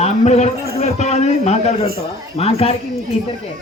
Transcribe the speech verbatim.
అమ్మడి కడుగుతావా, మాంకాడు కడతావా? మాంకాడికి ఇంక ఇద్దరికే.